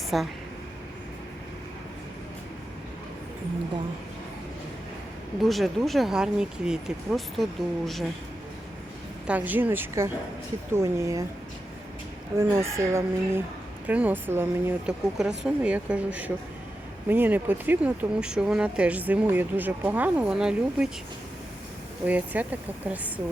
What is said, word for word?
Да. Дуже-дуже гарні квіти, просто дуже. Так, жіночка Фітонія виносила мені, приносила мені отаку красуну. Я кажу, що мені не потрібно, тому що вона теж зимує дуже погано, вона любить. Ой, а ця така красуня.